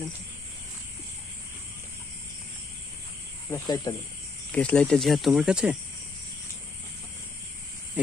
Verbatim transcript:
Flash লাইটটা দেন। Gas লাইটটা জিহাদ তোমার কাছে?